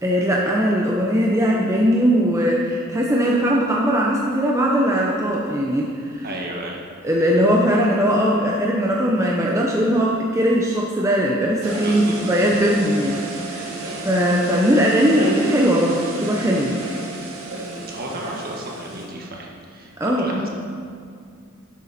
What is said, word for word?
آآ لأ، أنا الأغنية دي عاجباني وتحس إن هي فعلًا بتعبّر عن ناس كتيرة بعد العلاقات يعني. أيوه. ال اللي هو فعلًا اللي هو آه بيبقى خارج من علاقة ما ما يقدرش يقول إن هو كاره الشخص ده، يبقى لسه في ذكريات بينهم يعني. ف فدي الأغاني حلوة برضه، اختيار حلو. هو طبعًا عشان أصلًا أغانيه نضيفة يعني. آه، آه.